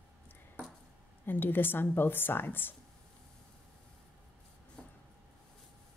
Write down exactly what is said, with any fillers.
And do this on both sides.